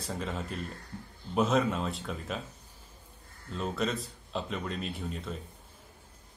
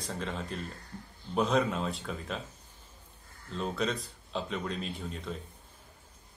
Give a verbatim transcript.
संग्रहातील बहर नावाची कविता लवकरच आपल्या पुढे मी घेऊन येतोय.